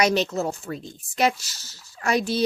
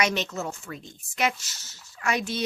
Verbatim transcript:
I make little three D sketch ideas.